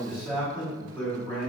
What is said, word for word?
Discipline, declare the branch